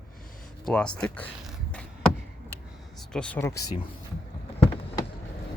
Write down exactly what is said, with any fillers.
Пластик сто сорок сім.